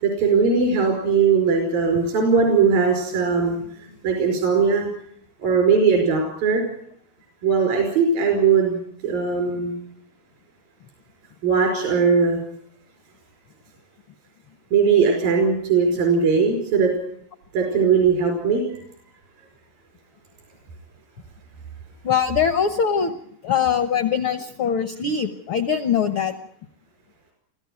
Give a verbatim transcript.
that can really help you, like um, someone who has um, like insomnia, or maybe a doctor. Well, I think I would um, watch or maybe attend to it someday, so that that can really help me. Wow, there are also uh, webinars for sleep. I didn't know that.